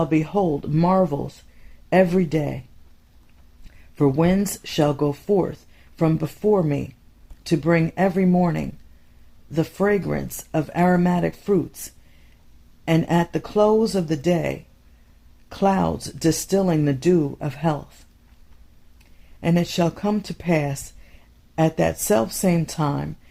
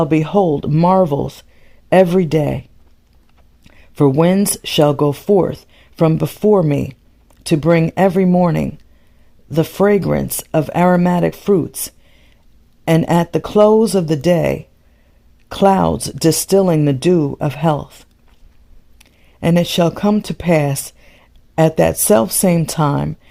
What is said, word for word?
behold marvels every day. For winds shall go forth from before me to bring every morning the fragrance of aromatic fruits, and at the close of the day clouds distilling the dew of health. And it shall come to pass at that selfsame time